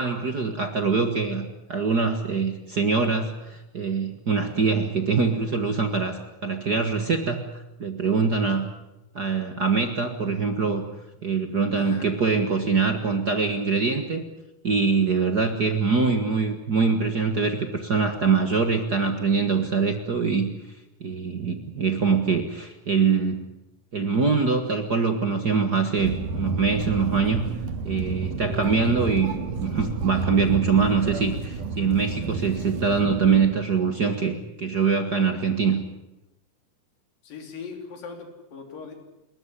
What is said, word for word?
incluso hasta lo veo que algunas eh, señoras, eh, unas tías que tengo incluso lo usan para, para crear recetas. Le preguntan a, a, a Meta, por ejemplo, eh, le preguntan qué pueden cocinar con tales ingredientes, y de verdad que es muy, muy, muy impresionante ver que personas hasta mayores están aprendiendo a usar esto, y, y, y es como que el, el mundo tal cual lo conocíamos hace unos meses, unos años, eh, está cambiando y va a cambiar mucho más. No sé si, si en México se, se está dando también esta revolución que, que yo veo acá en Argentina. Sí, sí, justamente como tú has dicho.